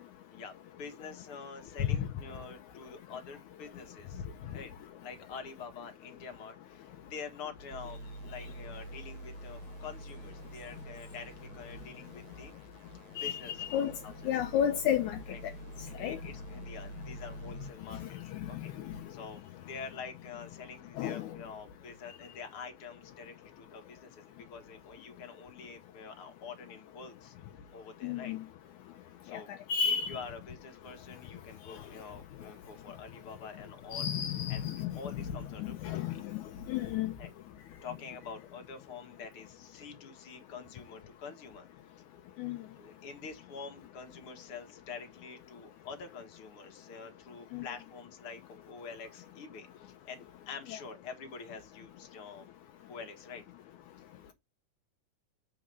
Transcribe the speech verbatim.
Yeah, business uh, selling uh, to other businesses, right? Like Alibaba, India Mart, they are not um, like uh, dealing with uh, consumers. They are uh, directly uh, dealing with the business Wholes, yeah, houses, wholesale market, right? that's I- right. It's yeah, these are wholesale markets. Okay, so they are like uh, selling their uh, business their items directly to the businesses because uh, you can only uh, order in bulks over there, right? Mm. Yeah, So correct. if you are a business person, you can go, you know, uh, go for Alibaba and all, and all this comes under B two B. Mm-hmm. Right? Talking about other form that is C to C, consumer to consumer. Mm-hmm. In this form, consumer sells directly to other consumers uh, through Mm-hmm. platforms like O L X, eBay, and I'm Yeah. sure everybody has used um, O L X, right?